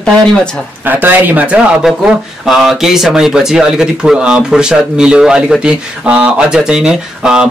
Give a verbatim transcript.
तयारीमा छ तयारीमा छ अबको केही समयपछि अलिकति फुर्सद मिल्यो अलिकति अझ चाहिँ नै